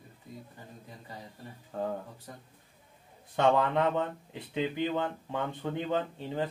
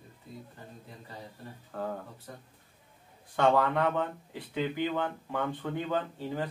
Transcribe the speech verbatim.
savanna one, steppe one, मानसूनी one, इनमें